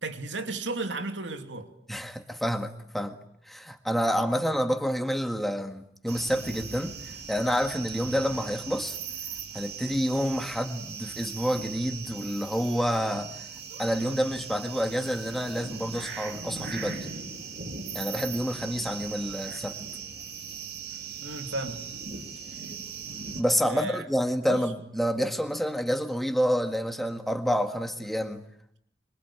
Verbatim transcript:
تجهيزات الشغل اللي عامله طول الاسبوع. فاهمك فاهمك. انا عامه انا بكره يوم ال يوم السبت جدا. يعني انا عارف ان اليوم ده لما هيخلص هنبتدي يوم حد في اسبوع جديد، واللي هو انا اليوم ده مش بعتبره اجازه، لان انا لازم برضه اصحى اصحى فيه بدري. يعني انا بحب يوم الخميس عن يوم السبت. امم فاهم. بس عامة آه يعني انت لما لما بيحصل مثلا اجازة طويلة اللي هي مثلا اربع او خمس ايام،